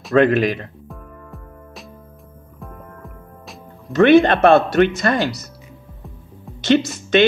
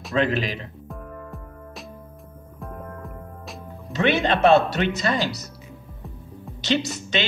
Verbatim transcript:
regulator. Breathe about three times. Keep steady.